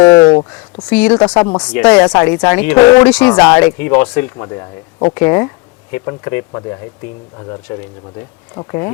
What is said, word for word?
हो, तो फील तसा मस्त आहे या साडीचा आणि थोडीशी जाड आहे. ही रॉ सिल्क मध्ये आहे. ओके. हे पण क्रेप मध्ये आहे तीन हजारच्या रेंज मध्ये. ओके.